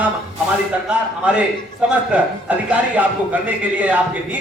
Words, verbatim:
हमारी सरकार, हमारे समस्त अधिकारी आपको करने के लिए आपके बीच